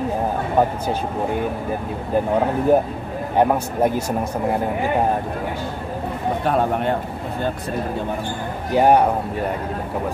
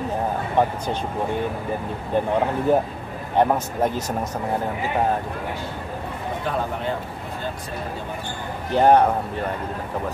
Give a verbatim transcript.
ya patut saya syukurin, dan dan orang juga emang lagi senang-senangnya dengan kita gitu kan. Berkah lah Bang ya, maksudnya sering kerja bareng. Ya alhamdulillah jadi berkah buat